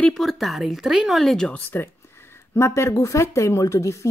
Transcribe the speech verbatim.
riportare il treno alle giostre. Ma per Gufetta è molto difficile